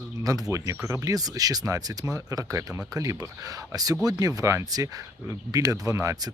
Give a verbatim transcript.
надводні кораблі з шістнадцятьма ракетами «Калібр». А сьогодні вранці біля дванадцятої